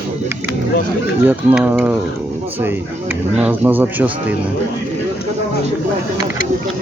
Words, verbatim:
як на цей, на, на запчастини.